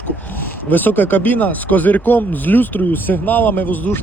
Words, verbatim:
Висока кабіна з козирком, з люстрою, з сигналами воздушними.